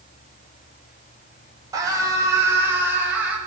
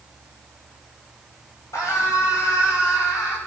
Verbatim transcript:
(no speech)